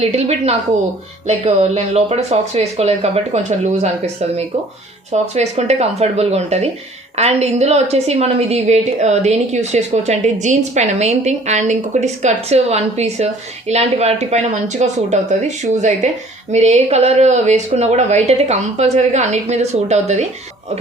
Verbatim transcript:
Little bit నాకు like నేను లోపల సాక్స్ వేసుకోలేదు కాబట్టి కొంచెం లూజ్ అనిపిస్తుంది. మీకు సాక్స్ వేసుకుంటే కంఫర్టబుల్గా ఉంటుంది. అండ్ ఇందులో వచ్చేసి మనం ఇది వేటి దేనికి యూస్ చేసుకోవచ్చు అంటే జీన్స్ పైన మెయిన్ థింగ్, అండ్ ఇంకొకటి స్కర్ట్స్, వన్ పీస్ ఇలాంటి వాటిపైన మంచిగా సూట్ అవుతుంది. షూస్ అయితే మీరు ఏ కలర్ వేసుకున్నా కూడా వైట్ అయితే కంపల్సరీగా అన్నిటి మీద సూట్ అవుతుంది.